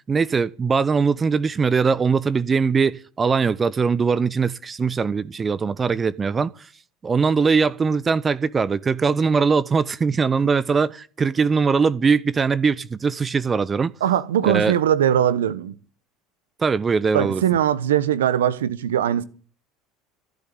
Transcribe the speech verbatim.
Neyse bazen omlatınca düşmüyordu ya da omlatabileceğim bir alan yoktu. Atıyorum duvarın içine sıkıştırmışlar bir bir şekilde otomatı hareket etmiyor falan. Ondan dolayı yaptığımız bir tane taktik vardı. kırk altı numaralı otomatın yanında mesela kırk yedi numaralı büyük bir tane bir buçuk litre su şişesi var atıyorum. Aha, bu Ee, konuşmayı burada devralabiliyorum. tabii buyur Bak senin devralırız. anlatacağın şey galiba şuydu çünkü aynı